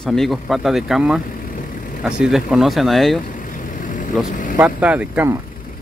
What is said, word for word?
Amigos, pata de cama, así desconocen a ellos, los pata de cama.